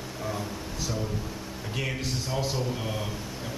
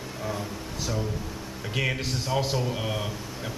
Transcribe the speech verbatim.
Um, so again, this is also uh, a